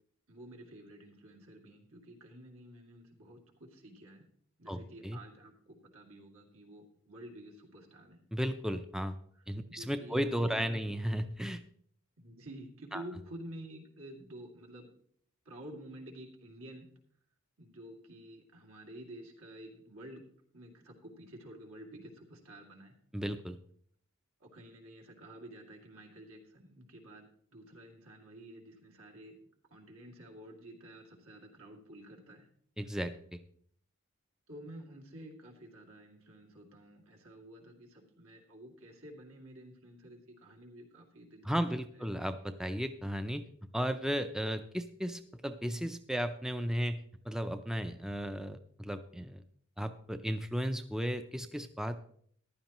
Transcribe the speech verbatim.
वो मेरे favourite influencer भी हैं क्योंकि कहीं न कहीं मैंने उनसे बहुत कुछ सीखा है। जैसे कि ओके, आज आपको पता भी होगा कि वो वर्ल्ड बिगेस्ट सुपरस्टार हैं। बिल्कुल, हाँ। इन इसमें क्योंकि कोई दो राय नहीं है। जी, क्योंकि वो हाँ, खुद में एक अ, दो मतलब प्राउड मोमेंट है कि एक इंडियन जो कि हमारे ही देश का एक वर्ल्ड में सबको पीछे छोड़ के वर्ल्ड बिगेस्ट सुपरस्टार बना है। बिल्कुल, और कहीं न कहीं ऐसा कहा भी जाता है कि माइकल जैक्सन के बाद दूसरा इंसान वही है जिसने सारे कॉन्टिनेंट से अवार्ड जीता है और सबसे ज़्यादा क्राउड पुल करता है। एग्ज़ैक्टली। तो मैं उनसे काफ़ी ज़्यादा इन्फ्लुएंस होता हूँ। ऐसा हुआ था कि सब मैं और वो कैसे बने मेरे इन्फ्लुएंसर इसकी कहानी भी काफ़ी हाँ, दिलचस्प है। बिल्कुल, आप बताइए कहानी और अ, किस-किस मतलब बेसिस पे आपने उन्हें मतलब अपना अ, मतलब अ, आप इन्फ्लुएंस हुए किस-किस बात